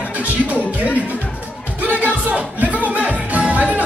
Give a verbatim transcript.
Chico, Kelly. Tous les garçons, levez vos mains. Allez,